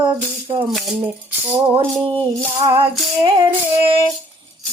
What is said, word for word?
બીક મને કોની લાગે રે।